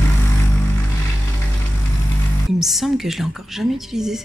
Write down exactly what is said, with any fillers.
Il me semble que je l'ai encore jamais utilisé.